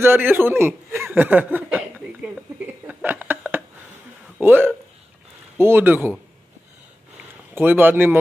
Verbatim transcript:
जा रही है सोनी। ओए, वो देखो, कोई बात नहीं।